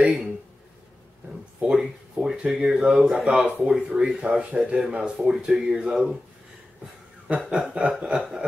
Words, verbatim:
And I'm forty, forty-two years old. I thought I was forty-three. Tasha had told me I was forty-two years old.